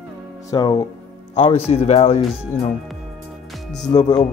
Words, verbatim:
So obviously the values, you know, it's a little bit over